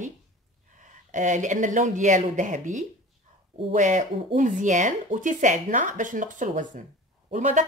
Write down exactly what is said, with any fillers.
لان اللون ديالو ذهبي ومزيان وتساعدنا باش نقصوا الوزن. والمذاق